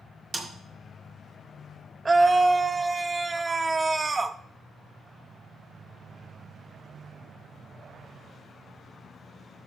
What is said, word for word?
(no speech)